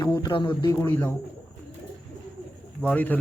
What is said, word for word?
ਕਬੂਤਰਾਂ ਨੂੰ ਅੱਧੀ ਗੋਲੀ ਲਾਓ, ਬਾਲੀ